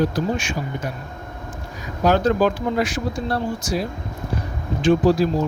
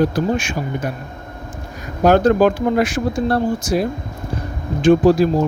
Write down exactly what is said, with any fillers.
বৃহত্তম সংবিধান। ভারতের বর্তমান রাষ্ট্রপতির নাম হচ্ছে দ্রৌপদী মুর্মু।